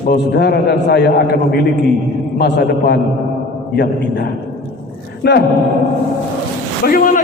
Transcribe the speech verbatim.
bahwa saudara dan saya akan memiliki masa depan yang indah. Nah, bagaimana